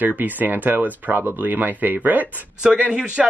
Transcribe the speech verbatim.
Derpy Santa was probably my favorite. So again, huge shout